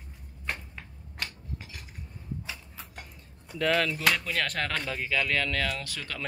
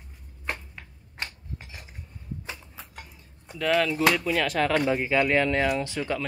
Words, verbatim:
Dan gue punya saran bagi kalian yang suka